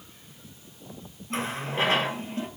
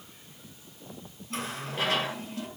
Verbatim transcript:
(no speech)